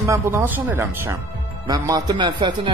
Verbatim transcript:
Mən bunu hasan eləmişəm? Mən maddi mənfəətin